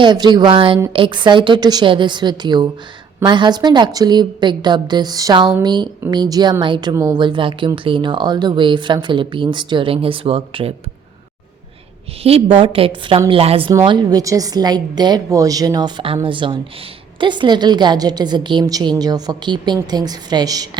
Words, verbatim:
Everyone, excited to share this with you. My husband actually picked up this Xiaomi Mijia Mite Removal Vacuum Cleaner all the way from Philippines during his work trip. He bought it from Lazmall, which is like their version of Amazon. This little gadget is a game changer for keeping things fresh